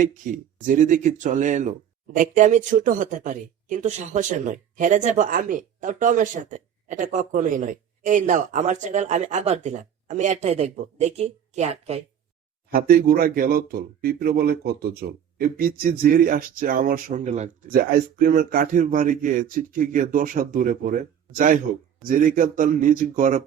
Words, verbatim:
কি জেরি দেখি চলে এলো। দেখতে আমি ছোট হতে পারি কিন্তু সাহসের নয়, হেরে যাব আমি, তাও টমের সাথে, এটা কখনোই নয়। এই নাও আমার চ্যানেল আমি আবার দিলাম, আমি একটাই দেখবো, দেখি কে আটকায়। হাতে গোড়া গেল তোল, পিঁপড়ে বলে কত চল। এই পিচ্ছি জেরি আসছে আমার সঙ্গে লাগতে, যে আইসক্রিমের কাঠের বাড়ি গিয়ে ছিটকে গিয়ে দশ হাত দূরে পড়ে। যাই হোক, জেরিকে তার নিজ ঘরে